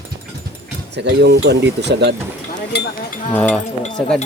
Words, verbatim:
Saka yung kuan dito sagad. Para di ba? Ah. Sagad